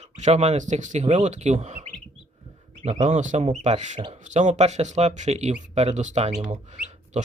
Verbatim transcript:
Хоча в мене з цих всіх вилутків, напевно, в цьому перше. В цьому перше слабше і в передостанньому.